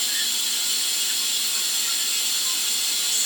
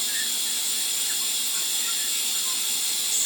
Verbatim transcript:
(no speech)